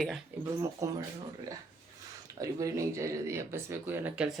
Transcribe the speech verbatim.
ಈಗ ಇಬ್ಬರು ಮಕ್ಕೊಂಬಿಡೋಣ ನೋಡ್ರಿ. ಅವ್ರಿಬ್ಬರಿಗೆ ಈಗ ಜಲ್ದಿ ಎಬ್ಬಸ್ಬೇಕು, ಎಲ್ಲ ಕೆಲಸ